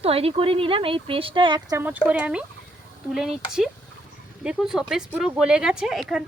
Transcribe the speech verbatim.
তৈরি করে নিলাম। এই পেস্টটা এক চামচ করে আমি তুলে নিচ্ছি। দেখুন শোপিস পুরো গলে গেছে। এখান